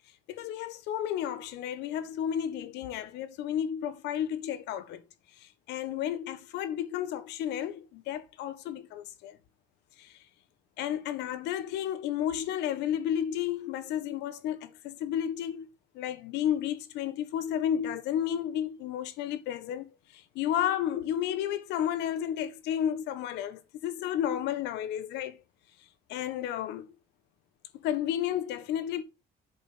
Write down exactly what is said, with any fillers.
because we have so many options, right? We have so many dating apps, we have so many profile to check out with. And when effort becomes optional, depth also becomes rare. And another thing, emotional availability versus emotional accessibility. Like being reached twenty-four seven doesn't mean being emotionally present. You are you may be with someone else and texting someone else. This is so normal nowadays, right? And um, convenience definitely